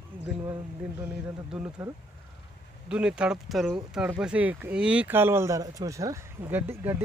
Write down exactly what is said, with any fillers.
దీని దీంతో ఇదంతా దున్నుతారు, దున్ని తడుపుతారు. తడిపేసి ఈ కాలువల ద్వారా చూసారా గడ్డి గడ్డి